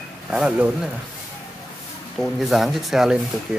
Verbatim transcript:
khá là lớn này, này. Tôn cái dáng chiếc xe lên cực kỳ